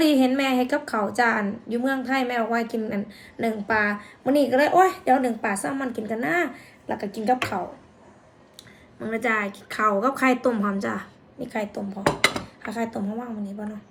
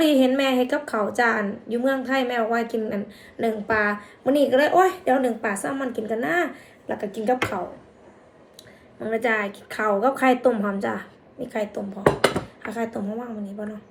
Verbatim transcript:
นี่เห็นแม่ให้กับเขาจานอยู่เมืองไทยแม่บอกว่ากินอันหนึ่งปลาวันนี้ก็เลยโอ๊ยเดี๋ยวหนึ่งปลาแซลมอนกินกันนะแล้วก็กินกับเขามันก็จะเข่ากับไข่ต้มหอมจ้ะมีไข่ต้มพอไข่ต้มเพราะว่าวันนี้ป่ะเนาะ